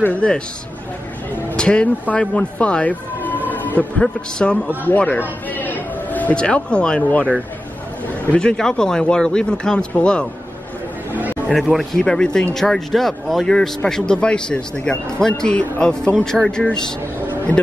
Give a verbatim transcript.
Look at this. ten five one five, the perfect sum of water. It's alkaline water. If you drink alkaline water, leave in the comments below. And if you want to keep everything charged up, all your special devices, they got plenty of phone chargers and